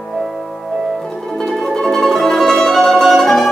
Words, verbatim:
(no speech)